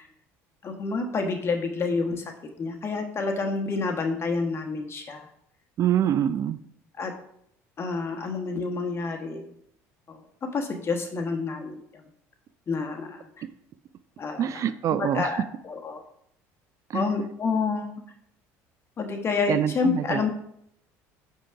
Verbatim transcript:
Mga pabigla-bigla yung sakit niya kaya talagang binabantayan namin siya. Hmm, mm. At, ah, ano man yung mangyari, oh, papasa Diyos na lang namin yun na, ah, Oo. kumbaga oo. Um, oh, o di kaya Gano'n siyempre talaga. alam